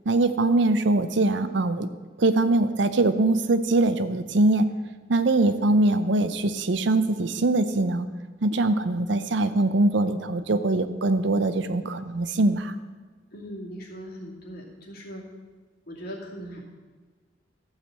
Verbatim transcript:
那一方面说我既然啊，我一方面我在这个公司积累着我的经验，那另一方面我也去提升自己新的技能，那这样可能在下一份工作里头就会有更多的这种可能性吧。嗯，你说的很对，就是我觉得可能还